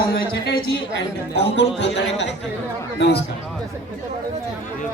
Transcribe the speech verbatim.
Chatterjee and অঙ্কন পোদ্দারের কাছ থেকে। নমস্কার।